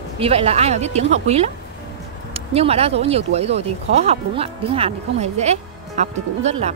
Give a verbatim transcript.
Vì vậy là ai mà biết tiếng họ quý lắm. Nhưng mà đa số nhiều tuổi rồi thì khó học đúng không ạ? Tiếng Hàn thì không hề dễ, học thì cũng rất là